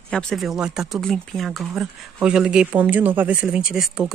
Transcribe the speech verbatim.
Pra você ver, o lote tá tudo limpinho agora. Hoje eu liguei pro homem de novo pra ver se ele vem tirar esse toco.